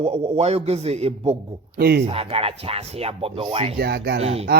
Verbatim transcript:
wayogeze ebbogo sagala chance ya Bobi Wine sijagala